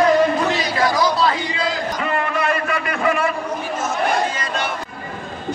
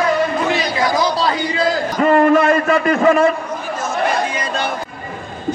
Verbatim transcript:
জুলাই জাতি সনদ